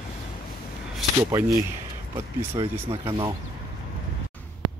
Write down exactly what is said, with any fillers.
Все по ней. Подписывайтесь на канал.